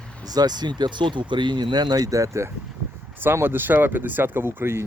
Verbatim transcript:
за сім тисяч п'ятсот в Україні не знайдете. Сама дешева п'ятдесятка в Україні.